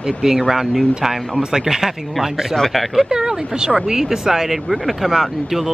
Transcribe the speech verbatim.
it being around noontime, almost like you're having lunch. So exactly. Get there early for sure. We decided we're gonna come out and do a little